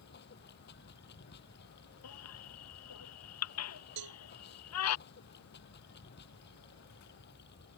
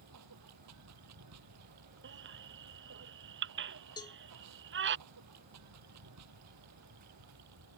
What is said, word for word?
(no speech)